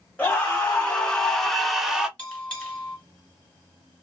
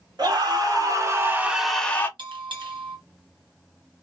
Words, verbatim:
(no speech)